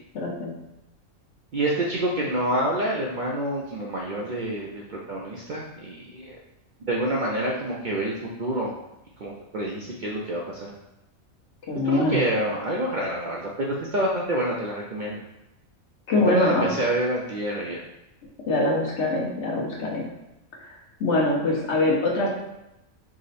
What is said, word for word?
Y este chico que no habla, el hermano como mayor de, del protagonista, y eh, de alguna manera como que ve el futuro y como que predice qué es lo que va a pasar. Qué Es como que miedo. algo raro, la verdad, pero sí está bastante buena, te la recomiendo. Qué Apenas la empecé a bueno. ver antier o ayer. Ya la buscaré, ya la buscaré. Bueno, pues a ver, otra